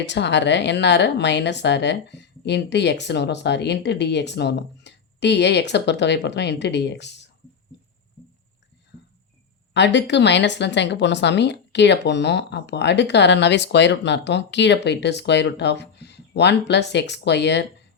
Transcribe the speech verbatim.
ஆறு என்ன ஆறு மைனஸ் ஆறு இன்ட்டு எக்ஸ்னு வரும் சாரி இன்ட்டு டிஎக்ஸ்னு வரும் டிஏ எக்ஸை பொறுத்த வகைப்படுத்துகிறோம் இன்ட்டு டிஎக்ஸ். அடுக்கு மைனஸ்லன்ஸ் எங்கே போடணும் சாமி கீழே போடணும். அப்போது அடுக்கு அரைனாவே ஸ்கொயர் ரூட்னு அர்த்தம். கீழே போயிட்டு square root of one plus X square